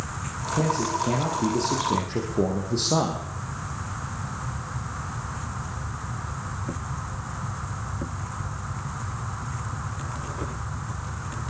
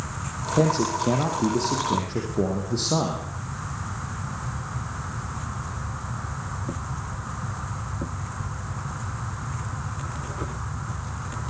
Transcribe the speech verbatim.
Hence it cannot be the substantial form of the Son.